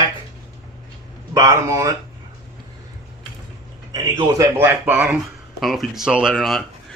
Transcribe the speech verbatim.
bottom on it, and you go with that black bottom. I don't know if you saw that or not.